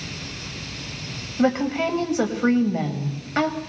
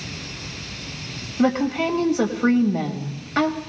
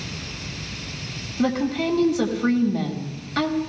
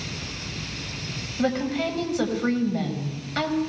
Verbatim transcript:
The companions of free men. Oh,